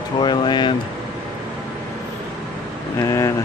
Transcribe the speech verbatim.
Toyland. And